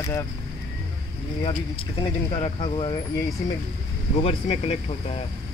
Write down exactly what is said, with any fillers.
ये अभी कितने दिन का रखा हुआ है, ये इसी में गोबर इसी में कलेक्ट होता है।